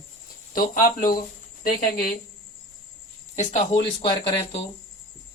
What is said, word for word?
तो आप लोग देखेंगे इसका होल स्क्वायर करें तो